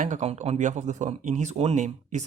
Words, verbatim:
bank account on behalf of the firm in his own name is